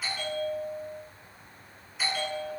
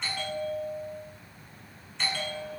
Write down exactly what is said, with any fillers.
(no speech)